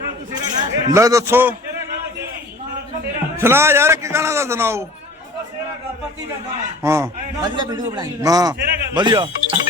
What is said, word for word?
ਲੈ ਦੱਸੋ ਸੁਣਾ ਯਾਰ ਇੱਕ ਗਾਣਾ ਦਾ ਸੁਣਾਓ। ਹਾਂ ਹਾਂ ਵਧੀਆ